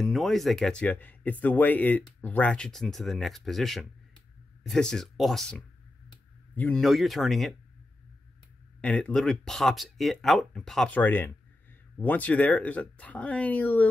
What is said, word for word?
the noise that gets you, it's the way it ratchets into the next position. This is awesome. You know you're turning it, and it literally pops it out and pops right in. Once you're there, there's a tiny little